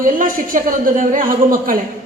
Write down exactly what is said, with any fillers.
ಎಲ್ಲ ಶಿಕ್ಷಕ ವೃಂದದವರೇ ಹಾಗೂ ಮಕ್ಕಳೇ,